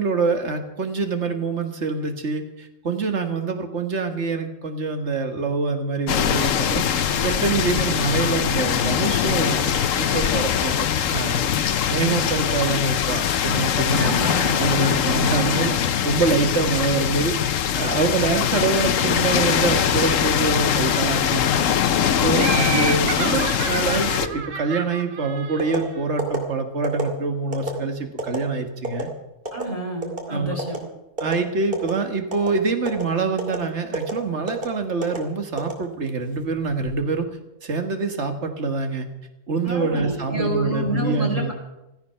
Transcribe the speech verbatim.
எங்களோட அ கொஞ்சம் இந்த மாரி மூவ்மெண்ட்ஸ் இருந்துச்சு. கொஞ்சம் நாங்க வந்து அப்புறம் கொஞ்சம் அங்கேயே எனக்கு கொஞ்சம் அந்த லவ் அந்த மாரி விஷயங்கள்னால திடீர்னு மலையில இருக்க தனுஷும் இருக்கா. ரொம்ப லைட்டா மழை வருது. அவங்க டான்ஸ் ஆடவே இப்ப கல்யாணம் ஆகி இப்ப அவங்க கூடயே போராட்டம் பல போராட்டங்கள் மூணு வருஷம் கழிச்சு இப்ப கல்யாணம் ஆயிருச்சுங்க. ஆஹா! ஆமா. சந்தோஷம். ஆயிட்டு இப்பதான் இப்போ இதே மாரி மழை வந்தா நாங்க ஆக்சுவலா மழை காலங்கள்ல ரொம்ப சாப்பிட பிடிக்குங்க. ரெண்டு பேரும் நாங்க ரெண்டு பேரும் சேர்ந்ததே சாப்பாட்டுல தாங்க. உளுந்த வடை, ஆஹா! நீங்க சாம்பார் ஒரு வடை, உணவு முதல்ல பிரியாணி.